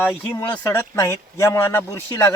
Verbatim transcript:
ही मुळं सडत नाहीत, या मुळांना बुरशी लागत